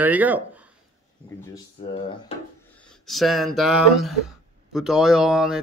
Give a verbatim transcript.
There you go. You can just uh, sand down, put oil on it.